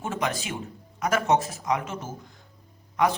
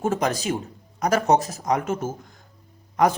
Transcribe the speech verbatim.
could pursued other foxes also to also